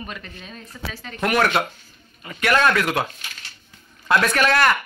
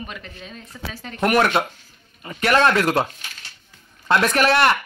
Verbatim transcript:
homework दिलाय सत्तावीस तारीख होमवर्क केला का अभ्यास करतो अभ्यास केला का